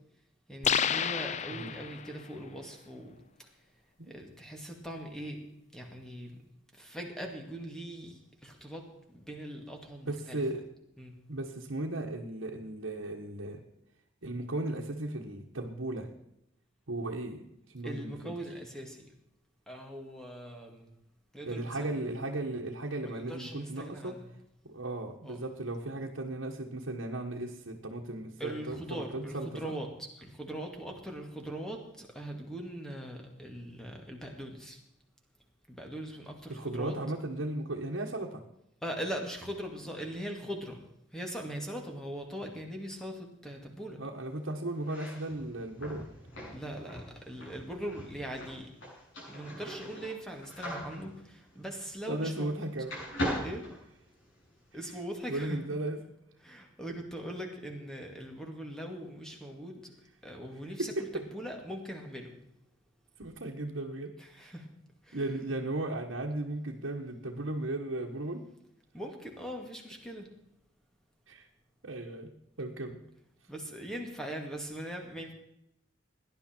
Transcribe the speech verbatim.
يعني حلوة قوي قوي كده فوق الوصف، وتحس الطعم ايه يعني فجأة بيكون ليه اختلاط بين الأطعم بس المختلفة. مم. بس اسمه ايه ده ال ال ال المكون الاساسي في التبولة هو ايه؟ عشان برضه ما المكون فهمتش. الأساسي هو نقدر يعني الحاجة اللي نسميه، الحاجة اللي الحاجة اللي ما ما لازم نقدرش تكون نستغنى ناقصة. عنه. اه اه بالظبط، لو في حاجات تانية نقصت مثلا نعناع ناقص، الطماطم السلطة الخضار السلطة صح؟ الخضروات الخضروات وأكتر الخضروات هتكون آه، ال- البقدونس. البقدونس من أكتر الخضروات الخضروات. عامة ده المكون، يعني هي سلطة. آه لا مش خضرة بالظبط، اللي هي الخضرة هي ص... ما هي سلطة، ما هو طبق جانبي سلطة تبولة. اه انا كنت بحسبه المكون الاساسي ده ال- البرغل. لا لا لا ال- البرجر يعني ما نقدرش نقول ده ينفع نستغنى عنه، بس لو ده مش اسمه مضحك موجود. اوي. ايه اسمه مضحك. بقول لك ده ده انا كنت اقول لك ان البرجر لو مش موجود آه، ونفسي اكل تبولة ممكن اعمله. اسمه مضحك جدا بجد. يعني يعني هو انا عندي ممكن تعمل التابولة من غير برغل. ممكن اه مفيش مشكلة، ايوه ايوه طب كمل. بس ينفع يعني، بس ما ما